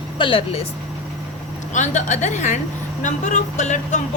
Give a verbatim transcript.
colorless. On the other hand, number of colored compounds